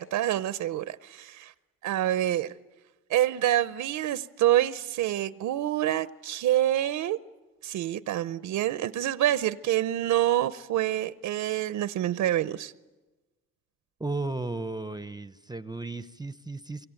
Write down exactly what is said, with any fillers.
Trata de una segura. A ver. El David estoy segura que... Sí, también. Entonces voy a decir que no fue el nacimiento de Venus. Uy, segurísimo.